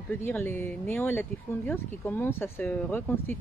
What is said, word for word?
On peut dire les néolatifundios qui commencent à se reconstituer